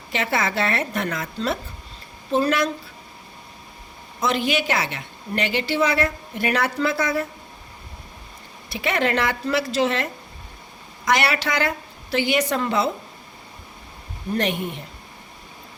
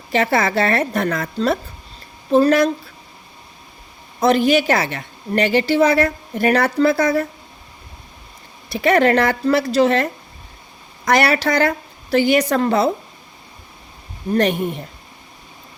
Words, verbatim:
क्या कहा गया है, धनात्मक पूर्णांक, और ये क्या आ गया, नेगेटिव आ गया, ऋणात्मक आ गया। ठीक है, ऋणात्मक जो है आया अठारह, तो ये संभव नहीं है।